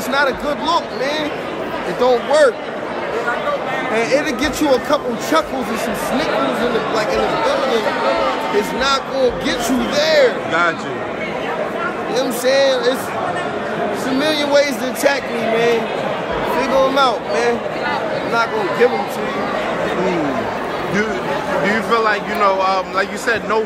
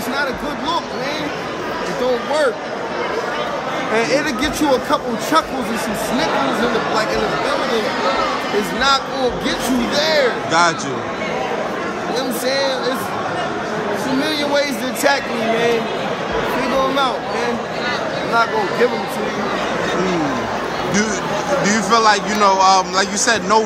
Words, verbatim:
It's not a good look, man. It don't work. And it'll get you a couple chuckles and some snickers in the like in the building. It's not gonna get you there. Got you. You know what I'm saying? It's, it's a million ways to attack me, man. Figure them out, man. I'm not gonna give them to you. Mm. Do, do you feel like, you know, um, like you said, no